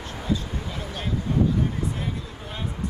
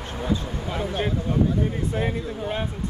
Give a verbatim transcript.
I don't know. Did he say anything harassing?